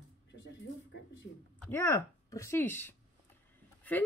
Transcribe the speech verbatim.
Ik zou zeggen, heel veel kijkplezier. Ja, precies.